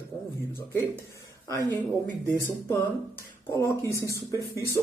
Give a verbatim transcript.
com o vírus, ok? Aí umedeça um pano, coloque isso em superfície.